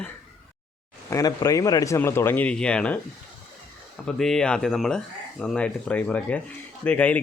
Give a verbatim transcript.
അങ്ങനെ പ്രൈമർ അടിച്ച് നമ്മൾ തുടങ്ങിയിരിക്കുകയാണ്. അപ്പോൾ ഇതേ ആദ്യം നമ്മൾ നന്നായിട്ട് പ്രൈമറൊക്കെ ഇതേ കയ്യിൽ